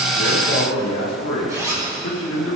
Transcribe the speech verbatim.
Their quality has three.